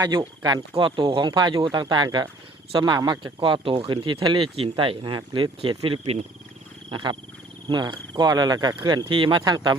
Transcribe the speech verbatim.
พายุการก่อตัวของพายุต่างๆก็สมากมักจะก่อตัวขึ้นที่ทะเลจีนใต้นะครับหรือเขตฟิลิปปินส์นะครับเมื่อก่อแล้วก็เคลื่อนที่มาทางตะ